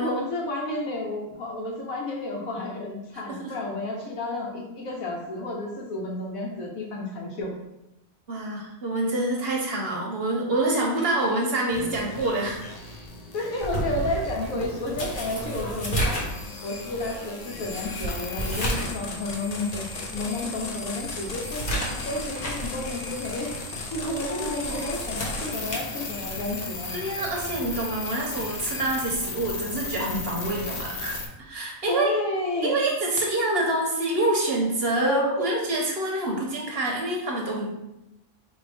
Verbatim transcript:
我们是外面没有华，我们是外面没有华人餐，不然我们要去到那种一一个小时或者四十五分钟这样子的地方才有。哇，我们真的是太长了，我们我都想不到我们三年是讲过的。对，我觉得我在讲回，我在讲回去，我我知道我是那时候是怎样子的，我我就说懵懵懵懵懵懵懂懂的样子，就是都是自己都不是很，然后我就我就想要吃什么要吃什么这样子嘛。对呀，而且你懂吗？我那时候吃到那些食物，我真是觉得很乏味的嘛，因为因为一直吃一样的东西，没有选择，我就觉得吃外面很不健康，因为他们都